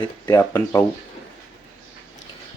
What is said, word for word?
ते आपण पाहू.